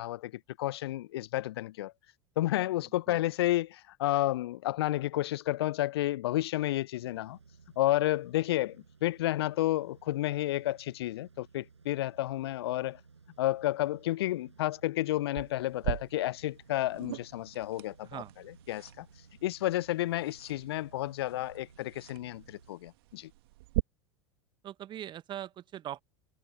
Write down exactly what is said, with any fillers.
कहावत है कि precaution is better than cure. तो मैं उसको पहले से ही अम, अपनाने की कोशिश करता हूँ ताकि भविष्य में ये चीज़ें ना हो। और देखिए, फिट रहना तो खुद में ही एक अच्छी चीज़ है, तो फिट भी रहता हूँ मैं। और अ, क कब क्योंकि ख़ास करके जो मैंने पहले बताया था कि एसिड का मुझे समस्या हो गया था बहुत हाँ। पहले, गैस का। इस वज़ह से भी मैं इस चीज़ में बहुत ज़्यादा एक तरीके से नियंत्रित हो गया। जी। तो कभी ऐसा कुछ डॉक